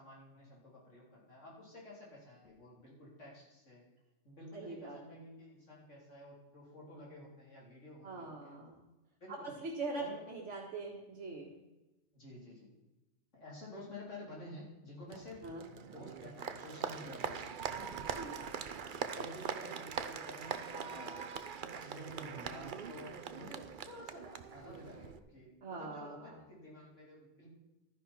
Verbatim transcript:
सामान्य शब्दों का प्रयोग करता है, आप उससे कैसे पहचानेंगे? वो बिल्कुल टेक्स्ट से बिल्कुल सही नहीं कह बात सकते है। कि इंसान कैसा है और जो फ़ोटो लगे होते हैं या वीडियो होती होती है, हाँ, आप बिल्कुल नहीं। असली चेहरा और नहीं जानते। जी। जी, जी, जी। ऐसे दोस्त मेरे पहले बने हैं, जिनको मैं सिर्फ़ दोस्त कहता हूँ सोशल मीडिया पे। कोई मेरे दोस्त जो है ऐसे जो कोई बोलता है तो मुझे थोड़ा-सा अलग लगे कि मतलब जो हाँ। व्यक्ति दिमाग मेरे बिल